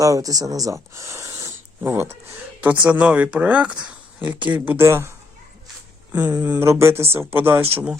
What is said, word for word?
ставитися назад. От. То це новий проєкт, який буде м, робитися в подальшому.